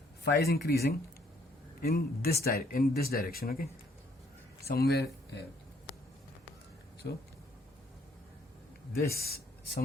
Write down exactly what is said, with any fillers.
phi is increasing in this di in this direction, okay, somewhere here. So this